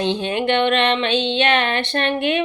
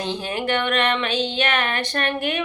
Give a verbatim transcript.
हैं गौरा मैया संगे